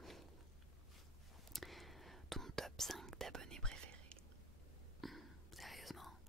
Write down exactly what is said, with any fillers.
Ton top cinq d'abonnés préférés. Mmh, sérieusement,